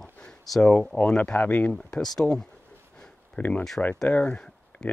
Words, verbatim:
So I'll end up having a pistol pretty much right there.